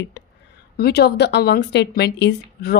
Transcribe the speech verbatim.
Which of the among statement is wrong?